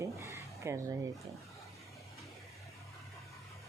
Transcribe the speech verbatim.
कर रहे थे।